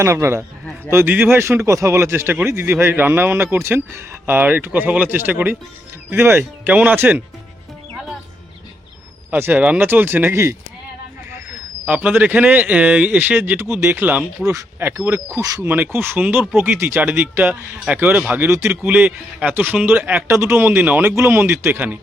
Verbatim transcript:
আপনারা তো দিদি ভাইয়ের সঙ্গে কথা বলার চেষ্টা করি। দিদি ভাই রান্না বান্না করছেন আর একটু কথা বলার চেষ্টা করি। দিদি ভাই কেমন আছেন? আচ্ছা, রান্না চলছে নাকি? আপনাদের এখানে এসে যেটুকু দেখলাম পুরো একেবারে খুব মানে খুব সুন্দর প্রকৃতি, চারিদিকটা একেবারে ভাগীরথীর কূলে, এত সুন্দর একটা দুটো মন্দির না, অনেকগুলো মন্দির তো এখানে।